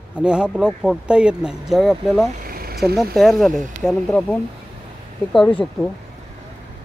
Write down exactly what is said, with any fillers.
आणि हा ब्लॉक फोडता येत नाही। ज्यावेळी आपल्याला चंदन तयार झाले त्यानंतर आपण ते काढू शकतो।